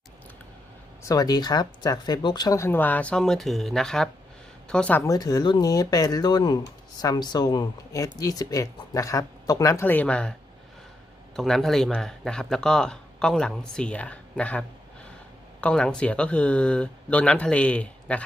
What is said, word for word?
สวัสดีครับจาก Facebook ช่องธันวาซ่อมมือถือนะครับโทรศัพท์มือถือรุ่นนี้เป็นรุ่น Samsung เอส ยี่สิบเอ็ด นะครับตกน้ำทะเลมาตกน้ำทะเลมานะครับแล้วก็กล้องหลังเสียนะครับกล้องหลังเสียก็คือโดนน้ำทะเลนะครับ